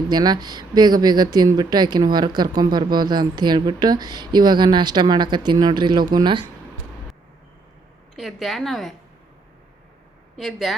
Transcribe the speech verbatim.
ಇದನ್ನೆಲ್ಲ ಬೇಗ ಬೇಗ ತಿಂದ್ಬಿಟ್ಟು ಆಕಿನ ಹೊರಗೆ ಕರ್ಕೊಂಬರ್ಬೋದು ಅಂತ ಹೇಳಿಬಿಟ್ಟು ಇವಾಗ ನಾಷ್ಟ ಮಾಡಕತ್ತೀನಿ ನೋಡ್ರಿ ಲಘುನ. ಎದ್ದ್ಯಾ ನಾವೇ ಎದ್ದ್ಯಾ